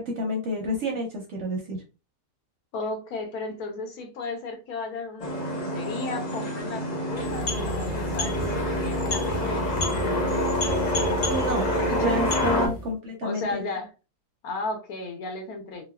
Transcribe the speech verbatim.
prácticamente recién hechas, quiero decir. Ok, pero entonces sí puede ser que vayan a una repostería, compren la figura o no sabes qué categoría. No, ya está O sea, completamente hecha. ya. Ah, ok, ya les entré.